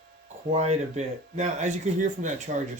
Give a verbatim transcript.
quite a bit. Now, as you can hear from that charger,